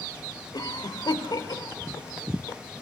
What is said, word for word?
(no speech)